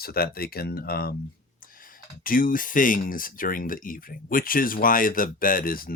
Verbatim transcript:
so that they can um, do things during the evening, which is why the bed is